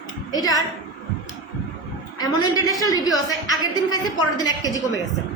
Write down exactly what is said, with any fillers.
এটার এমন international review আছে আগের দিন খাইছে পরের দিন এক কেজি কমে গেছে।